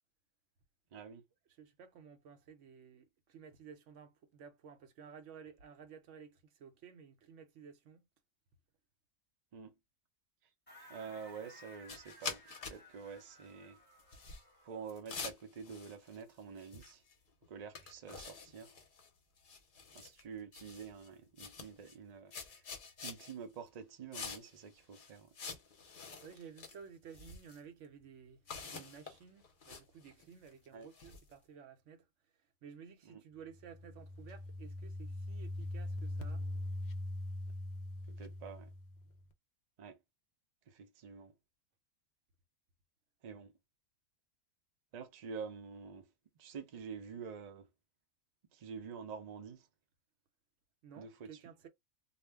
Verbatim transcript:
Ah oui. Je ne sais pas comment on peut installer des climatisations d'impo- d'appoint, parce qu'un radio- un radiateur électrique c'est ok, mais une climatisation, Hmm. Euh, ouais, ça, je sais pas. Peut-être que ouais, c'est. Faut euh, mettre à côté de la fenêtre, à mon avis. Faut que l'air puisse euh, sortir. Enfin, si tu utilisais un- une, clim- une, euh, une clim portative, à mon avis, c'est ça qu'il faut faire. Ouais. ouais, j'avais vu ça aux États-Unis. Il y en avait qui avaient des, des machines, bah, du coup des clims avec un Ouais. gros tuyau qui partait vers la fenêtre. Mais je me dis que si Hmm. tu dois laisser la fenêtre entrouverte, est-ce que c'est si efficace que ça? Peut-être pas, ouais. Ouais, effectivement. Et bon. D'ailleurs, tu, euh, tu sais qui j'ai vu, euh, qui j'ai vu en Normandie deux Non? fois de Quelqu'un de suite. sait?